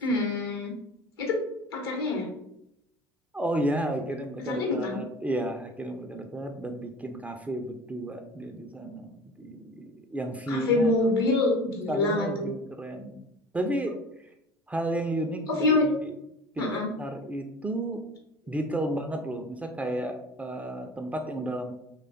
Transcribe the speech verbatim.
Mmm, itu pacarnya ya? Oh ya, akhirnya mereka Pacarnya ikutan? deket. Iya, akhirnya mereka deket dan bikin kafe berdua dia di sana, di yang Kafe view-nya mobil, kafe gila nggak tuh? mobil, keren. Tapi hal yang unik Oh view dari heeh. Pintar itu detail banget loh, misal kayak, eee, tempat yang udah